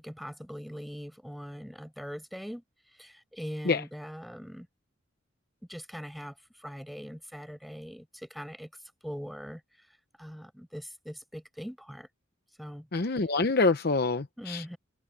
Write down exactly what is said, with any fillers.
can possibly leave on a Thursday Yeah. and um, just kind of have Friday and Saturday to kind of explore um, this this big theme park. So, Mm, wonderful. mhm.